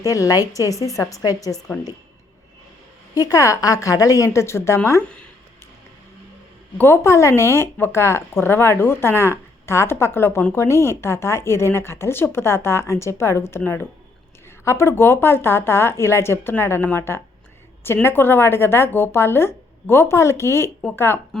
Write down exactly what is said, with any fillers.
అయితే లైక్ చేసి సబ్స్క్రైబ్ చేసుకోండి. ఇక ఆ కథలు ఏంటో చూద్దామా. గోపాల్ అనే ఒక కుర్రవాడు తన తాత పక్కలో పనుకొని, తాత ఏదైనా కథలు చెప్పు తాత అని చెప్పి అడుగుతున్నాడు. అప్పుడు గోపాల్ తాత ఇలా చెప్తున్నాడు అన్నమాట. చిన్న కుర్రవాడు కదా గోపాల్, గోపాల్కి ఒక